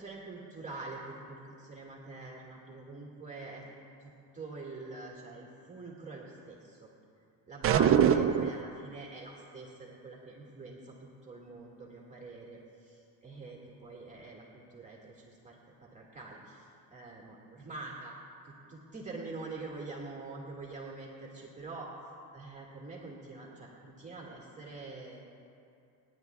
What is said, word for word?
culturale di educazione materna, perché comunque è tutto il, cioè il fulcro è lo stesso. La base poi alla fine è la stessa ed è quella che influenza tutto il mondo, a mio parere, e che poi è la cultura eteropatriarcale, eh, no, normata, tu- tutti i terminoni che vogliamo, che vogliamo metterci, però eh, per me continua, cioè, continua ad essere